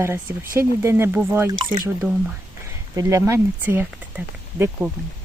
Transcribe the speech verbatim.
Зараз взагалі ніде не буваю, сижу вдома. То для мене це як-то так диковинка.